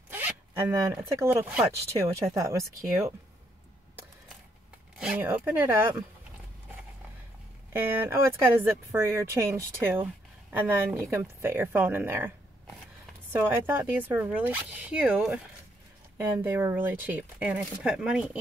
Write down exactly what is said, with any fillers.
And then it's like a little clutch too, which I thought was cute. And you open it up, and oh, it's got a zip for your change too, and then you can fit your phone in there. So I thought these were really cute, and they were really cheap, and I can put money in.